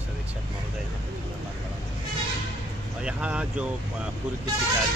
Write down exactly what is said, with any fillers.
समीक्षक महोदय यहाँ जो पूर्व की